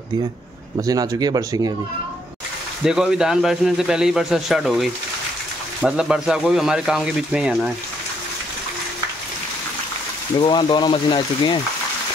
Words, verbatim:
दिया मशीन आ चुकी है, बरसेंगे अभी। देखो अभी धान बरसने से पहले ही वर्षा स्टार्ट हो गई, मतलब वर्षा को भी हमारे काम के बीच में ही आना है। देखो वहाँ दोनों मशीन आ चुकी हैं।